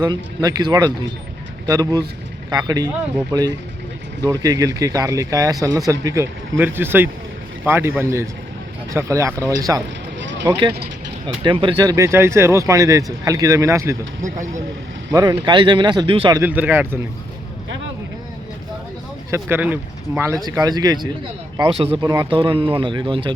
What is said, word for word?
नक्कीच वाढेल तुमचं. टरबूज, काकडी, भोपळे, दोडके, गिलके, कारले काय असेल नसेल पिकं मिरची सहित पहाटे पाणी द्यायचं सकाळी अकरा वाजे सात. ओके. टेम्परेचर बेचाळीस आहे. रोज पाणी द्यायचं हलकी जमीन असली तर. बरोबर. काळी जमीन असेल दिवसाआड दिली तर काय अडचण नाही. शेतकऱ्यांनी मालाची काळजी घ्यायची. पावसाचं पण वातावरण होणार आहे दोन चार